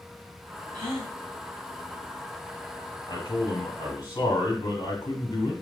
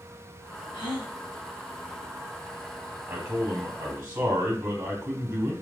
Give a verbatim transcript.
I told him I was sorry, but I couldn't do it